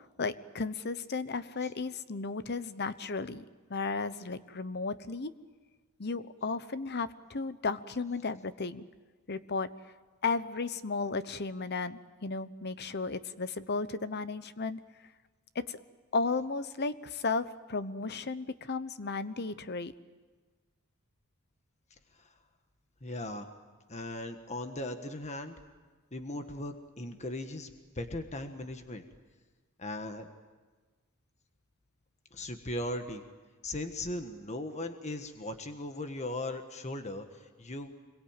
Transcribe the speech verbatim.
Like consistent effort is noticed naturally, whereas like remotely, you often have to document everything, report every small achievement, and you know make sure it's visible to the management. It's almost like self promotion becomes mandatory. Yeah, and on the other hand, remote work encourages better time management and superiority. Since uh, no one is watching over your shoulder, you